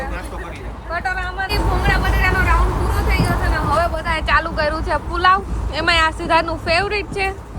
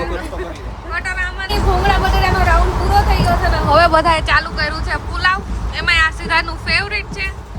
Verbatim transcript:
ભૂંગળા બટેટાનો રાઉન્ડ પૂરો થઈ ગયો છે ને હવે બધાએ ચાલુ કર્યું છે પુલાવ. એમાં આ સિદ્ધાર્થનું ફેવરિટ છે